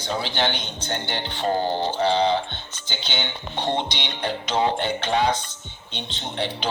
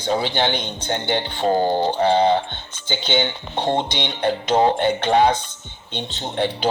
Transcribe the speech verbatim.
It's originally intended for uh, sticking, holding a door, a glass into a door.